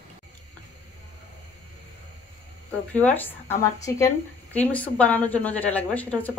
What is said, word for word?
তো ভিউয়ার্স, আমার chicken creamy soup বানানোর জন্য যেটা লাগবে সেটা হচ্ছে